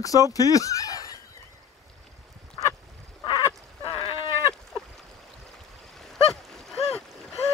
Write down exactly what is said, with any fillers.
So peace.